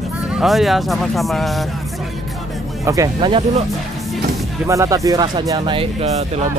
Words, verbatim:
Oh ya, sama-sama. Oke, nanya dulu. Gimana tadi rasanya naik ke Telomo?